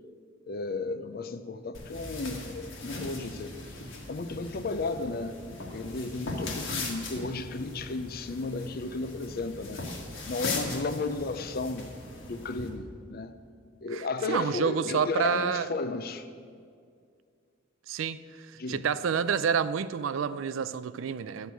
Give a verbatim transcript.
é, não vai se importar, porque é um, como eu vou dizer, é muito bem trabalhado, né? Ele, ele tem um teor de crítica em cima daquilo que ele apresenta, né? Não é uma glamorização do crime, né? Até Sim, é um jogo só pra... Sim, G T A San Andreas era muito uma glamorização do crime, né?